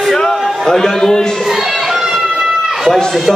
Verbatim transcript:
Okay, boys. Place the